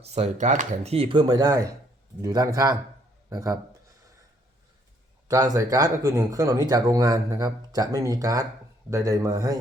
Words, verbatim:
ใส่การ์ดแผนที่เพิ่มไปได้อยู่ด้านข้างนะครับการใส่การ์ดก็คือหนึ่งเครื่องเหล่านี้จากโรงงานนะครับจะไม่มีการ์ดใดๆมาให้